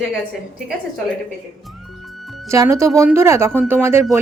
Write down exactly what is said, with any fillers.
ঠিক আছে ঠিক আছে চলো এটা পেতে দিই। জানো তো বন্ধুরা, তখন তোমাদের